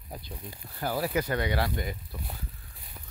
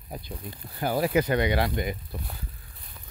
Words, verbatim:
Ahora es que se ve grande esto.